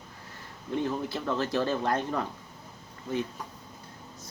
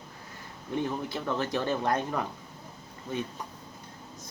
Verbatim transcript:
วันนี้ผมไปเก็บดอกกระเจียวได้หลายพี่น้องไป